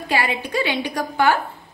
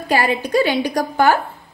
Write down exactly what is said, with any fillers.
கேரட்டுக்கு ரெண்டு கப் பால்,